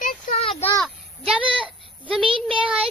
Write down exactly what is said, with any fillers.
वक्त सागा जब जमीन में हल